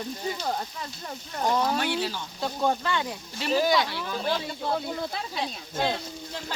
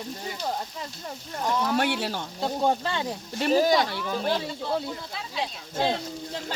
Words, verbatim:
อ๋อไม่ยินเลยเนาะตะกดได้เนี่ยดึงมุกก่อนอยู่ตรงนี้